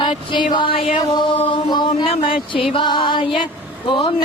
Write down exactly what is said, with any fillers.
சிவாய ஓம் ஓம் நம சிவாய ஓம்